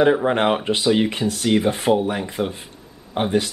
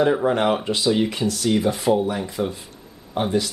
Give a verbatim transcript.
Let it run out just so you can see the full length of, of this